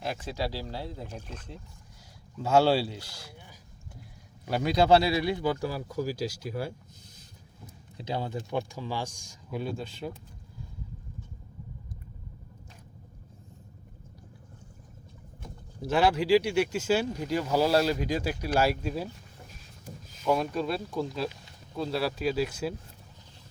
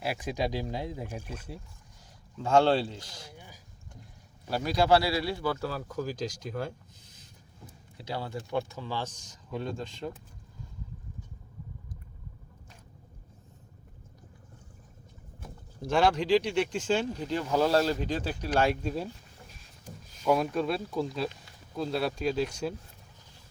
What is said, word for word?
এক সিটা ডিম নাই, দেখাইতেছি। ভালো ইলিশ, মিঠা পানির ইলিশ বর্তমান খুবই টেস্টি হয়। এটা আমাদের প্রথম মাছ হলো দর্শক। যারা ভিডিওটি দেখতেছেন, ভিডিও ভালো লাগলে ভিডিওতে একটি লাইক দিবেন, কমেন্ট করবেন কোন কোন জায়গা থেকে দেখছেন।